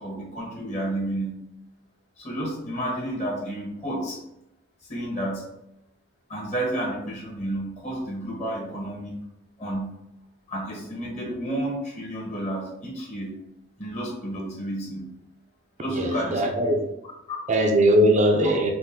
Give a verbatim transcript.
of the country we are living in. So just imagining that a report saying that anxiety and depression alone cost the global economy on an estimated one trillion dollars each year in lost productivity. Just look Yes, at this. that, that is a whole lot. Uh,